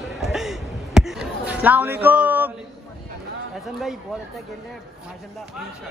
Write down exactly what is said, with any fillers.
अस्सलाम वालेकुम। हसन भाई बहुत अच्छा खेल रहे हैं माशाल्लाह।